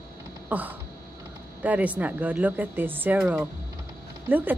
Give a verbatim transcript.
Oh, that is not good. Look at this, zero. Look at